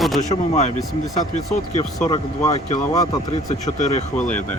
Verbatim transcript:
Отже, що ми маємо? вісімдесят відсотків, сорок два кіловата, тридцять чотири хвилини.